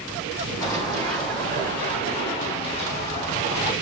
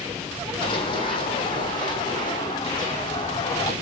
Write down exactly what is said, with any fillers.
(no speech)